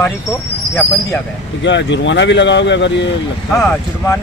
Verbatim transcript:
को ज्ञापन दिया गया। तो क्या जुर्माना भी लगाओगे अगर ये? हाँ, जुर्माना